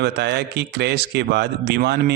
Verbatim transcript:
बताया कि क्रैश के बाद विमान में